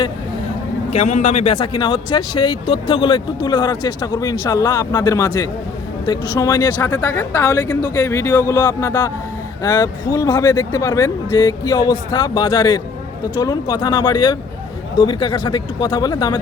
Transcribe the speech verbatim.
কেমন দামে বেচা কিনা হচ্ছে সেই তথ্যগুলো একটু তুলে ধরার চেষ্টা করবো ইনশাআল্লাহ আপনাদের মাঝে। তো একটু সময় নিয়ে সাথে থাকেন, তাহলে কিন্তু এই ভিডিওগুলো আপনারা ফুলভাবে দেখতে পারবেন যে কি অবস্থা বাজারের। তো চলুন কথা না বাড়িয়ে দবির কাকার সাথে একটু কথা বলে দামে